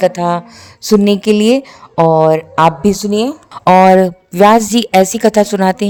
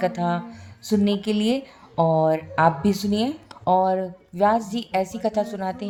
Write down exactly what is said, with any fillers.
कथा सुनने के लिए और आप भी सुनिए। और व्यास जी ऐसी कथा सुनाते